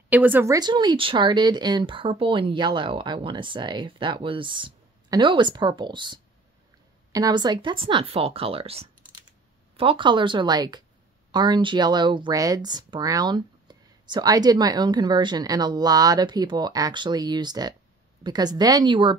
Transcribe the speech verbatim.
It was originally charted in purple and yellow, I want to say. If that was... I know it was purples. And I was like, that's not fall colors. Fall colors are like orange, yellow, reds, brown. So I did my own conversion, and a lot of people actually used it. Because then you were